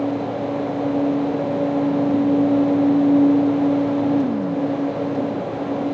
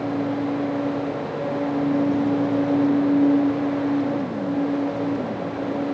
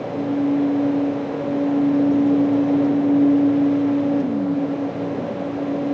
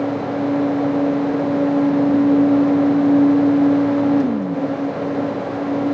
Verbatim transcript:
(no speech)